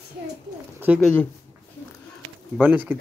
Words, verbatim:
ठीक है जी। बनिश की